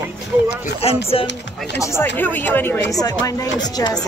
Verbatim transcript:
And um, and she's like, who are you anyway? He's like, my name's Jess.